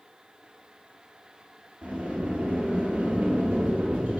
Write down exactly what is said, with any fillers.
(no speech)